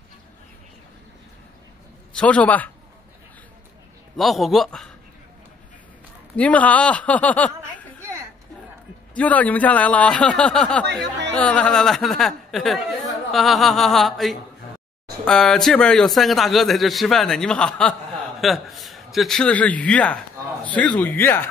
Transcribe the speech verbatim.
瞅瞅吧，老火锅。你们好，好来请进。又到你们家来了啊！欢迎欢迎。嗯，来来来来，好好好好好，哎，呃，这边有三个大哥在这吃饭呢，你们好。这吃的是鱼啊，水煮鱼啊。